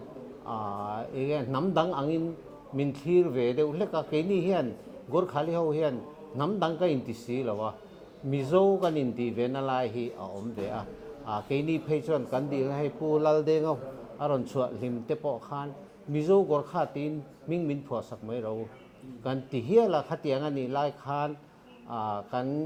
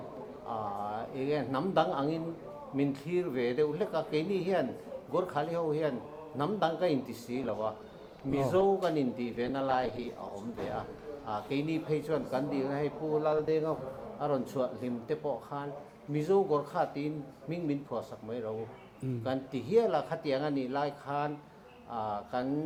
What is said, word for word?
à cái nắm đắng angin min thir về đều lek ka cái ni hiền gor khali ho hiền nắm đắng cái in ti si lawa mizo kan in ti ve na lai hi a om ve a à cái ni phei chon kan di hai pu lal de ngau aron chuat lim te po khan mizo gor kha tin ming min phua sak mai ro kan ti hia la khatiang ani lai khan à kan